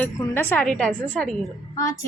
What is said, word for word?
లేకుండా శారీ టాసెస్ అడిగారు.